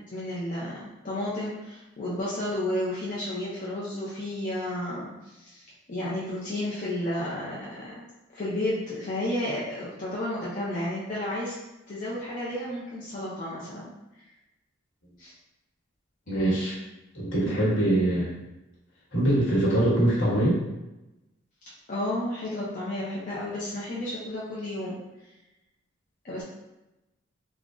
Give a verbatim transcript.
من الطماطم والبصل و وفي نشويات في الرز وفي يعني بروتين في ال في البيض، فهي تعتبر متكاملة، يعني أنت لو عايز تزوّد حاجة عليها ممكن سلطة مثلًا. ماشي. انت بتحبي تحبي في الفطار يكون في طعمية؟ آه، حلوة الطعمية باحبها أوي، بس ما احبش آكلها كل يوم. بس